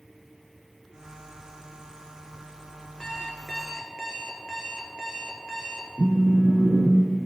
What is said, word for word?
(no speech)